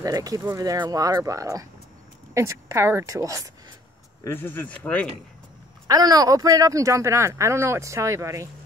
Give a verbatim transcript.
that I keep over there in water bottle. It's power tools. This isn't spraying. I don't know. Open it up and dump it on. I don't know what to tell you, buddy.